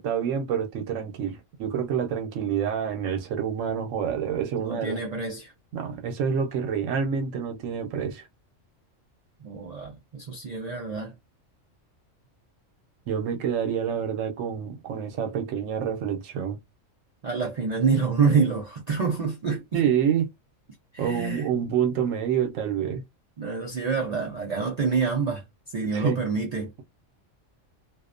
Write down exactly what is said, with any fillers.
está bien, pero estoy tranquilo. Yo creo que la tranquilidad en el ser humano, joder, debe ser una No de las... tiene precio. No, eso es lo que realmente no tiene precio. Joda, eso sí es verdad. Yo me quedaría, la verdad, con, con esa pequeña reflexión. A la final ni lo uno ni lo otro. Sí, o un, un punto medio, tal vez. No, eso sí es verdad. Acá no tenía ambas, si Dios lo permite.